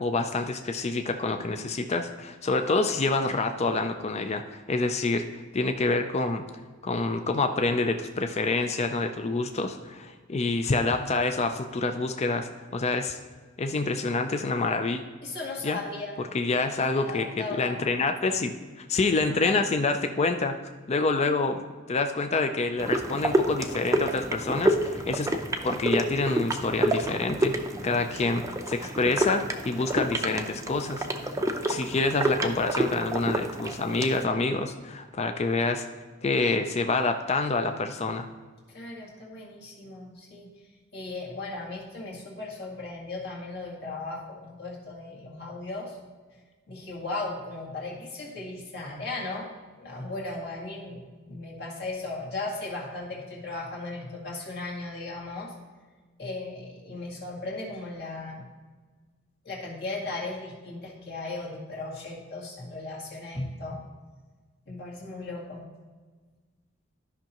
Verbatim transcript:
o bastante específica con lo que necesitas, sobre todo si llevas rato hablando con ella. Es decir, tiene que ver con, con cómo aprende de tus preferencias, ¿no? De tus gustos, y se adapta a eso, a futuras búsquedas. O sea, es, es impresionante, es una maravilla, Eso no sabía. porque ya es algo que, que la entrenaste, sí, sí, la entrenas sin darte cuenta. Luego, luego te das cuenta de que le responde un poco diferente a otras personas. Eso es porque ya tienen un historial diferente. Cada quien se expresa y busca diferentes cosas. Si quieres, haz la comparación con alguna de tus amigas o amigos para que veas que se va adaptando a la persona. Claro, está buenísimo, sí. Y bueno, a mí esto me súper sorprendió también lo del trabajo con todo esto de los audios. Dije, wow, como para qué se utilizará, ¿no? Ah, bueno, a mí me pasa eso. Ya hace bastante que estoy trabajando en esto, casi un año, digamos, eh, y me sorprende como la, la cantidad de tareas distintas que hay o de proyectos en relación a esto. Me parece muy loco.